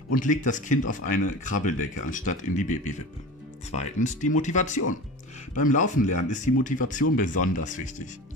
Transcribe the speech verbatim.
und legt das Kind auf eine Krabbeldecke anstatt in die Babywippe. Zweitens die Motivation. Beim Laufen lernen ist die Motivation besonders wichtig.